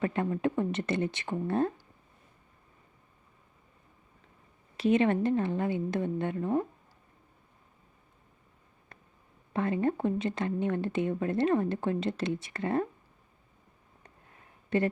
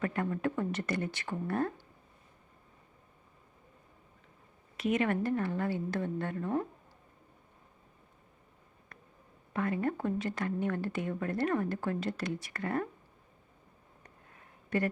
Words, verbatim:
பட்டால் மட்டும் கொஞ்சம் தெளிச்சுக்கோங்க. கீரை வந்து நல்லா வெந்து வந்துடணும். பாருங்கள், கொஞ்சம் தண்ணி வந்து தேவைப்படுது. நான் வந்து கொஞ்சம் தெளிச்சுக்கிறேன். பிற